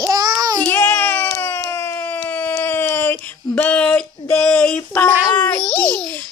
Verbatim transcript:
Yay! Birthday party!